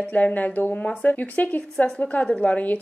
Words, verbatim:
əldə olunması, yüksək ixtisaslı kadrların yetişdirilməsi